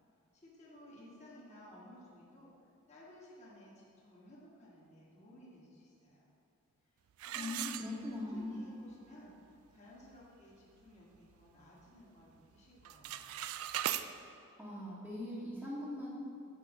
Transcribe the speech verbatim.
실제로 일상이나 업무 중에도 짧은 시간에 집중을 회복하는 데 도움이 될 수 있어요. 꾸준히 음. 해보시면 자연스럽게 집중력이 더 나아지는 걸 느끼실 거예요. 아, 매일 이, 삼 분만